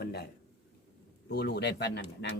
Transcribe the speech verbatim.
คนได้ผู้รู้ได้ปานนั้นนั่ง